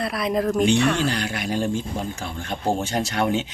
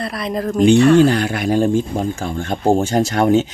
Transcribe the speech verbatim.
นารายณ์นฤมิตค่ะนี่นารายณ์นฤมิตบอลเก่านะครับโปรโมชั่นเช้าวันนี้